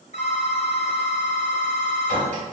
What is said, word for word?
(no speech)